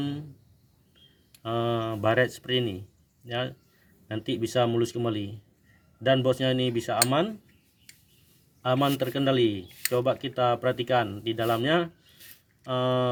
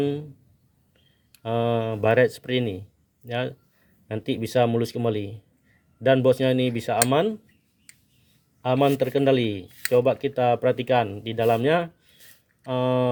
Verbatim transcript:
uh, baret spray ni ya, nanti bisa mulus kembali dan bosnya ini bisa aman aman terkendali. Coba kita perhatikan di dalamnya uh,